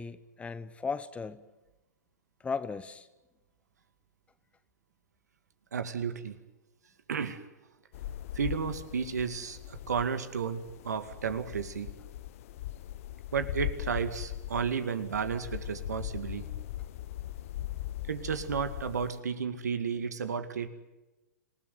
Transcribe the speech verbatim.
and foster progress. Absolutely. Freedom of speech is a cornerstone of democracy, but it thrives only when balanced with responsibility. It's just not about speaking freely, it's about creating